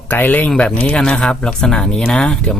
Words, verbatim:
ไกด์เร่งแบบนี้กันนะครับลักษณะนี้นะเดี๋ยว